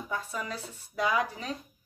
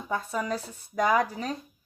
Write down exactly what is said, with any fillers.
passando necessidade, né?